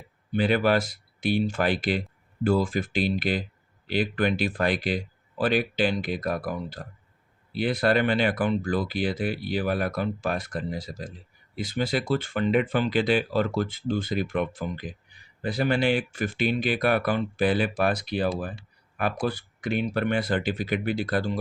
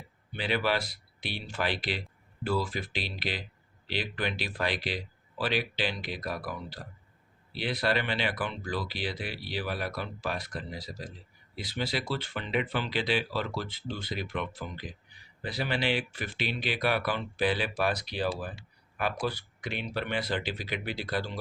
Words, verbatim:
मेरे पास तीन फाइव के, दो फिफ्टीन के, एक ट्वेंटी फाइव के और एक टेन के का अकाउंट था। ये सारे मैंने अकाउंट ब्लॉक किए थे ये वाला अकाउंट पास करने से पहले। इसमें से कुछ फंडेड फर्म के थे और कुछ दूसरी प्रॉप फर्म के। वैसे मैंने एक फिफ्टीन के का अकाउंट पहले पास किया हुआ है, आपको स्क्रीन पर मैं सर्टिफिकेट भी दिखा दूंगा।